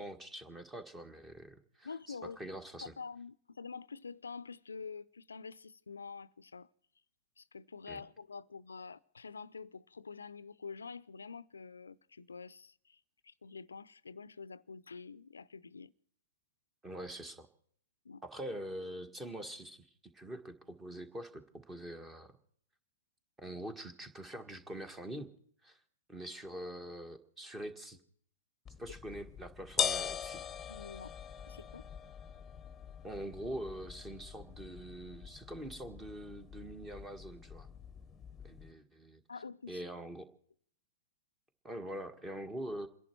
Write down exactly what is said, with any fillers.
Bon, tu t'y remettras, tu vois, mais Bien c'est sûr, pas très grave de toute ça, façon. ça, ça demande plus de temps, plus de, plus d'investissement et tout ça. Parce que pour, euh, Hmm. pour, euh, pour euh, présenter ou pour proposer un e-book aux gens, il faut vraiment que, que tu bosses, que tu trouves les bonnes, les bonnes choses à poser et à publier. Ouais, c'est ça. Ouais. Après, euh, tu sais, moi, si, si, si tu veux, je peux te proposer quoi? Je peux te proposer, euh, en gros, tu, tu peux faire du commerce en ligne, mais sur, euh, sur Etsy. Je sais pas si tu connais la plateforme euh, Etsy. Non, c'est quoi? En gros, euh, c'est une sorte de, c'est comme une sorte de, de mini Amazon, tu vois. Et, des- des- Ah, et outils. en gros, ouais, voilà. Et en gros, euh,